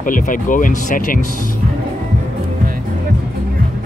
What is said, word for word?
If I go in settings,